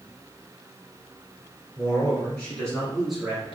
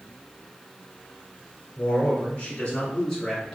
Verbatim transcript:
Moreover, she does not lose her appetite.